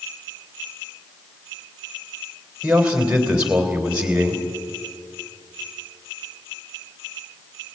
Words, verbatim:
He often did this while he was eating.